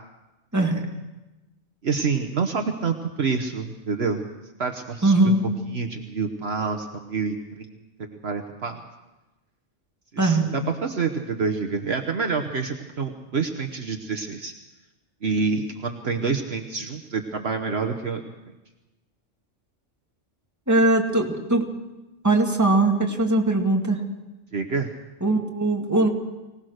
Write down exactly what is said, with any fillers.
E assim, não sobe tanto o preço, entendeu? Você tá disposto a subir um Uhum. pouquinho de mil pounds pra mil e trinta, mil e quarenta pounds. É. Dá pra fazer trinta e dois gigas. É até melhor, porque aí você compra dois pentes de dezesseis. E quando tem dois pentes juntos, ele trabalha melhor do que o pente. Ah, tu, tu- olha só, quero te fazer uma pergunta. Giga? O, o, o